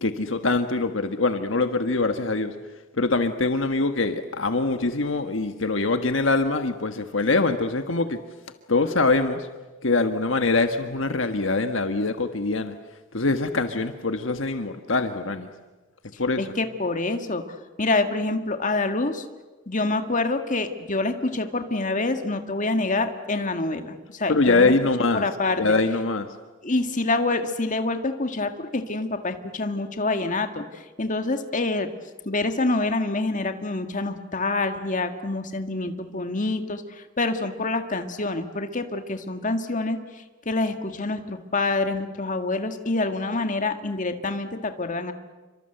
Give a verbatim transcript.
que quiso tanto y lo perdí. Bueno, yo no lo he perdido, gracias a Dios. Pero también tengo un amigo que amo muchísimo y que lo llevo aquí en el alma y pues se fue lejos. Entonces como que todos sabemos que de alguna manera eso es una realidad en la vida cotidiana. Entonces esas canciones por eso se hacen inmortales, Doranis. Es por eso. Es que por eso. Mira, por ejemplo, Adaluz, yo me acuerdo que yo la escuché por primera vez, no te voy a negar, en la novela. O sea, pero ya de ahí no más, ya de ahí no más. Y sí la, sí la he vuelto a escuchar porque es que mi papá escucha mucho vallenato. Entonces, eh, ver esa novela a mí me genera como mucha nostalgia, como sentimientos bonitos, pero son por las canciones. ¿Por qué? Porque son canciones que las escuchan nuestros padres, nuestros abuelos y de alguna manera indirectamente te acuerdan a